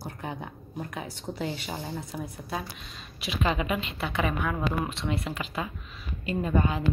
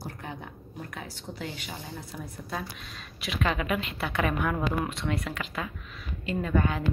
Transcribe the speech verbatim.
qorkaaga marka isku day insha Allah inaad samaysataan jirkaaga dhan xitaa kareem ahaan wada samaysan kartaa inaba caadi